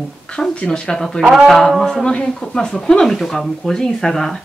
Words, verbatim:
感知の仕方というか、まあ、その辺、まあ、その好みとかも個人差が